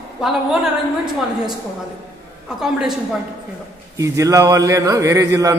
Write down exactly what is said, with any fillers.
వాళ్ళ own arrangements వాళ్ళు చేసుకోవాలి అకామిడేషన్ పాయింట్ ఆఫ్ వ్యూలో. ఈ జిల్లా వాళ్ళేనా వేరే జిల్లా